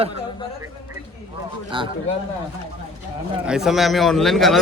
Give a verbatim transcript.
ऐसा मैं आम्ही ऑनलाईन करा